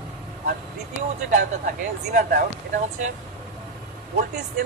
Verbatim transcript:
আর দ্বিতীয় যে ডায়োডটা থাকে জিনার ডায়োড, এটা হচ্ছে ভোল্টেজ